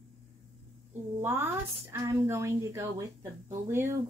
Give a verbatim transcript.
Lost, I'm going to go with the blue